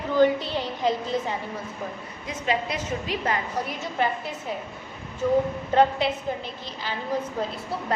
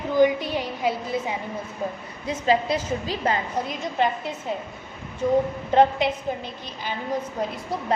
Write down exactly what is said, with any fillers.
Cruelty है इन helpless animals पर, this practice should be ban. और ये जो प्रैक्टिस है जो ड्रग टेस्ट करने की एनिमल्स पर, इसको